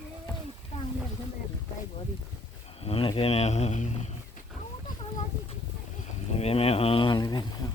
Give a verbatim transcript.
Này phê mèo, phê mèo, phê mèo.